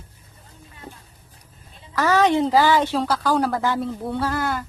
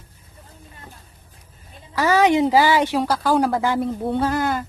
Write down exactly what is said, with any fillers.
Ah, yun guys, yung kakao na madaming bunga.